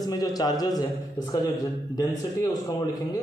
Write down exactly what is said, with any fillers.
इसमें जो चार्जेस है, इसका जो डेंसिटी है उसको हम लिखेंगे